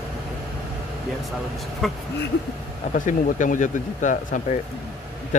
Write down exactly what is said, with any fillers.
biar selalu disupport. Apa sih membuat kamu jatuh cinta sampai